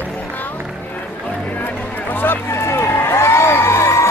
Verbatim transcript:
What's up, YouTube?